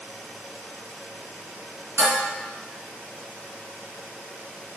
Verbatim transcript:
(no speech)